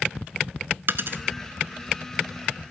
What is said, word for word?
(no speech)